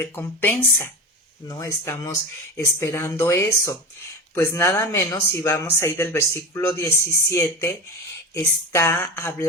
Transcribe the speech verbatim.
recompensa, ¿no? Estamos esperando eso. Pues nada menos, si vamos ahí del versículo diecisiete, está hablando